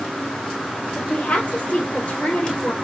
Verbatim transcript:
If we have to seek paternity for